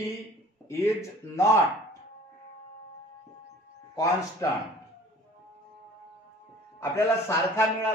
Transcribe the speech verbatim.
is not constant. आपल्याला सारखा मिळाला